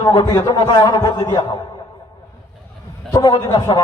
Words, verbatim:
তোমাকে দিকে তোমরা তো এখনো বদলে দিয়া খাও, তোমাকে ব্যবসা